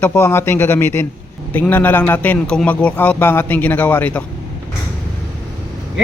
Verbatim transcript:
Ito po ang ating gagamitin. Tingnan na lang natin kung mag-workout ba ang ating ginagawa rito.